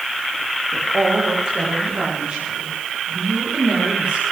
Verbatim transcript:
It all worked together in the garden shed. You and Mary must